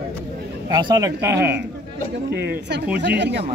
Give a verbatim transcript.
ऐसा लगता है कि फौजी